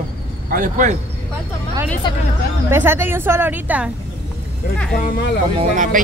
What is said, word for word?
Ah, después. ¿Cuánto más? Ahorita que me pesa. Pesate de un solo ahorita. Pero que estaba mala. Como una